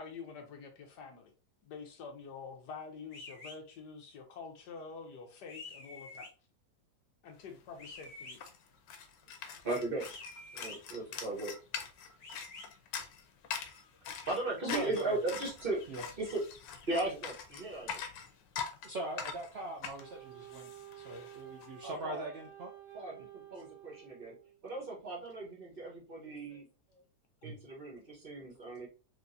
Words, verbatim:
how you want to bring up your family, based on your values, your virtues, your culture, your faith, and all of that. And Tim probably said for you. I forgot. I don't know. Just to, yeah. Just to, yeah, yeah. So I got cut out. My reception just went. So you summarize that again, Paul? Pardon, pose the question again. But also, Paul, I don't know if you can get everybody into the room. It just seems only